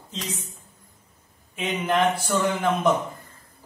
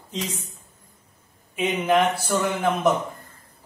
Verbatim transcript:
is a natural number.